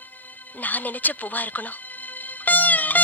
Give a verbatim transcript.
நான் நினைச்ச பூவா இருக்கணும்.